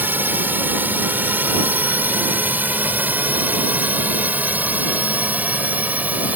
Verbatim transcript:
(no speech)